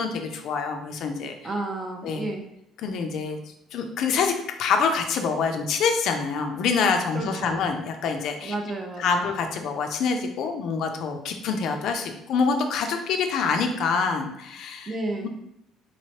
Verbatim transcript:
되게 좋아요. 그래서 인제 아 네. 예. 근데 인제 좀 그 사실 밥을 같이 먹어야 좀 친해지잖아요. 우리나라 그렇죠. 정서상은 약간 이제 맞아요, 밥을 맞아요. 같이 먹어야 친해지고 뭔가 더 깊은 대화도 할 수 있고 뭔가 또 가족끼리 다 아니까 네.